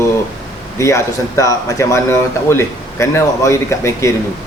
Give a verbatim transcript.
dia tu sentak macam mana, tak boleh. Kena awak mari dekat bengkel dulu.